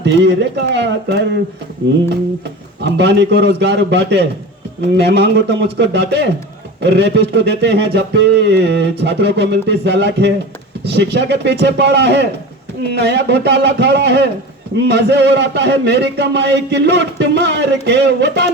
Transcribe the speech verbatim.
धीरे का कर। अंबानी को रोजगार बांटे, मैं मांगू तो मुझको डांटे। रेपिस्ट को देते हैं झप्पी, छात्रों को मिलती सलाखें। शिक्षा के पीछे पड़ा है, नया घोटाला खड़ा है। मजे उड़ाता है मेरी कमाई की लूट मार के वो